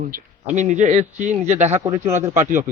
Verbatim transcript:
আমি নিজে এসেছি, নিজে দেখা করেছি ওনাদের পার্টি অফিস।